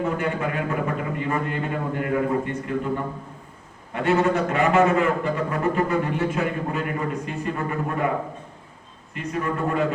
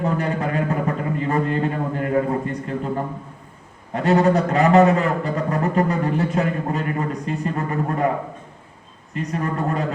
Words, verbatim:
బంగారపల్లి పట్టణం ఈరోజు ఏ విధంగా ఉంది తీసుకెళ్తున్నాం. అదేవిధంగా గ్రామాలలో గత ప్రభుత్వంలో నిర్లక్ష్యానికి గురైనటువంటి సీసీ రోడ్డును కూడా సీసీ రోడ్డు కూడా